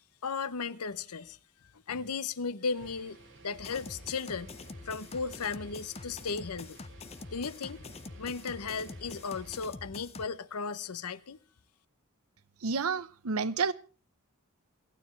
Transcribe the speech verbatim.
or mental stress. And these midday meal that helps children from poor families to stay healthy. Do you think mental health is also unequal across society? Yeah, mental